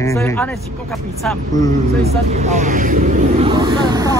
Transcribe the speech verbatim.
所以安尼是更加比惨，所以身体好了。